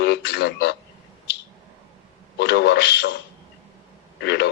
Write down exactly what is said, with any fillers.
ജീവിതത്തിൽ നിന്ന് ഒരു വർഷം വിട